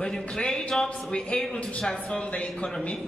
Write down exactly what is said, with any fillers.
When you create jobs, we're able to transform the economy.